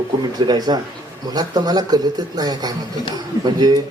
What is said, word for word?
डॉक्युमेंटचं काय सांग मुलात तर मला कळतच नाही काय म्हणतो म्हणजे